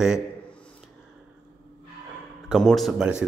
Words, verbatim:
Commodes ಬಳಸಿದ್ದಾರೆ.